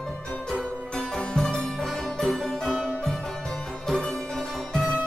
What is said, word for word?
(no speech)